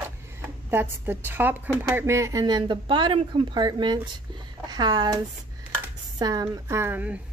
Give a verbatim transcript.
That's the top compartment, and then the bottom compartment has some um,